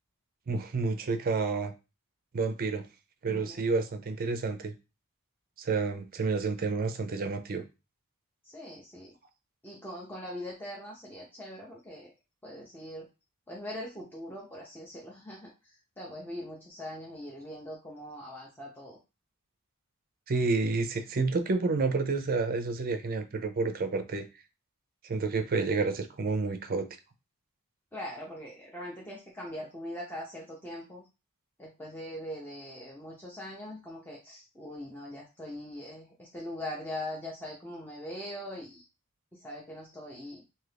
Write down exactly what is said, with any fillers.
mu- mucho de cada vampiro, pero sí, Mm, bastante interesante. O sea, se me hace un tema bastante llamativo. sí, sí. Y con, con la vida eterna sería chévere porque puedes ir, puedes ver el futuro, por así decirlo. O sea, puedes vivir muchos años y ir viendo cómo avanza todo. Sí, y si- siento que por una parte, o sea, eso sería genial, pero por otra parte, siento que puede llegar a ser como muy caótico. Claro, porque realmente tienes que cambiar tu vida cada cierto tiempo. Después de, de, de muchos años, es como que, uy, no, ya estoy, eh, este lugar ya, ya sabe cómo me veo y, y sabe que no estoy.